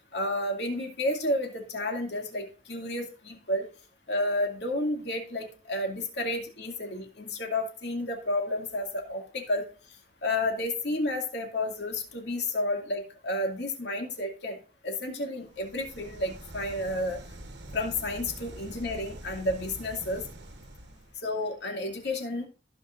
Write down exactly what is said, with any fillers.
Uh, when we faced with the challenges, like curious people uh, don't get like uh, discouraged easily. Instead of seeing the problems as a optical, uh, they seem as their puzzles to be solved. Like uh, this mindset can essentially in every field, like fi- uh, from science to engineering and the businesses. So, an education